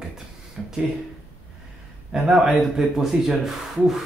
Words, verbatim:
Okay, and now I need to play position. Oof.